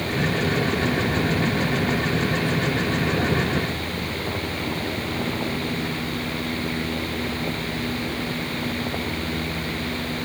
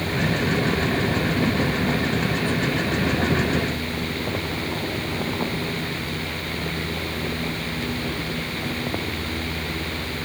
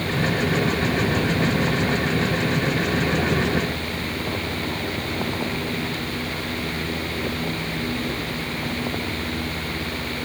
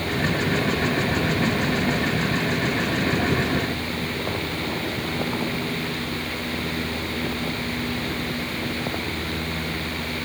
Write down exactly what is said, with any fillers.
(no speech)